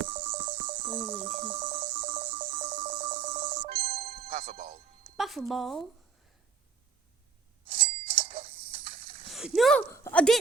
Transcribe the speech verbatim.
Puffball. Puffball. No, I did.